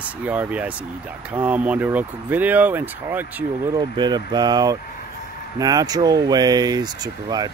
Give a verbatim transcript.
E R V I C E dot com. Want to do a real quick video and talk to you a little bit about natural ways to provide